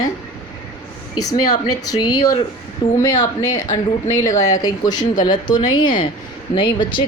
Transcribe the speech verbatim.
इसमें आपने थ्री और टू में आपने अंडरूट नहीं लगाया, कहीं क्वेश्चन गलत तो नहीं है? नहीं बच्चे,